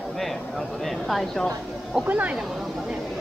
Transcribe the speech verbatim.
ね、なんかね、最初屋内でもなんかね